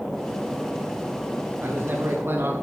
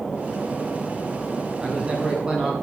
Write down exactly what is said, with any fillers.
I was never a Klingon.